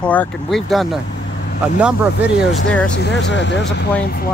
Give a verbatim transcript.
park, and we've done a, a number of videos there. See, there's a there's a plane flying.